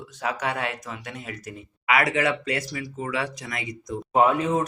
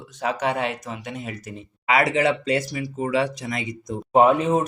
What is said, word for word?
ಸಾಕಾರ ಆಯ್ತು ಅಂತಾನೆ ಹೇಳ್ತೀನಿ. ಹಾಡ್ಗಳ ಪ್ಲೇಸ್ಮೆಂಟ್ ಕೂಡ ಚೆನ್ನಾಗಿತ್ತು. ಬಾಲಿವುಡ್